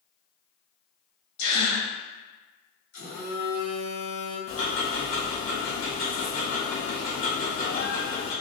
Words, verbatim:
(no speech)